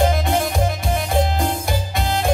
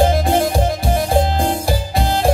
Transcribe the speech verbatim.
(no speech)